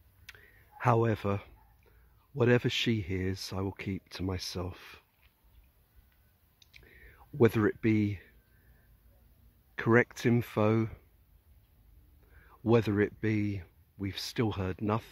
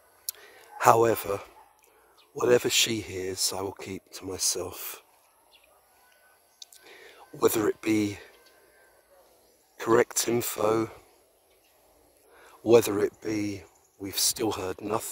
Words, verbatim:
However, whatever she hears, I will keep to myself. Whether it be correct info, whether it be we've still heard nothing.